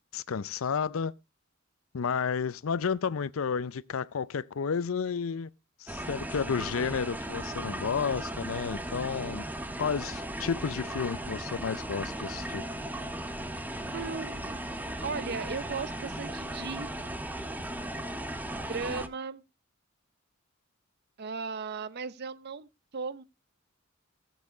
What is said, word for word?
descansada, mas não adianta muito eu indicar qualquer coisa e sendo que é do gênero que você não gosta, né? Então, quais tipos de filme que você mais gosta de assistir? Ah, olha, eu gosto bastante de drama, ah, mas eu não tô